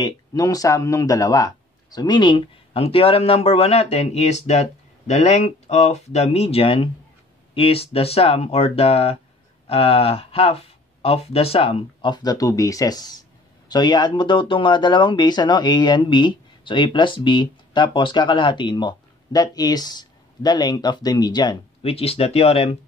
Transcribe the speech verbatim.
nung sum nung dalawa. So meaning, ang theorem number one natin is that the length of the median is the sum or the uh, half of the sum of the two bases. So i-add mo daw itong uh, dalawang base, ano, A and B. So A plus B, tapos kakalahatiin mo. That is the length of the median, which is the theorem